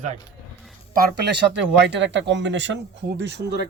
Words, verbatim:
পার্পেলের সাথে হোয়াইটের একটা কম্বিনেশন, খুবই সুন্দর।